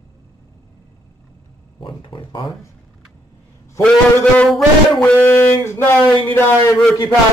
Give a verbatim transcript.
one twenty-five. For the Red Wings, ninety-nine rookie pass.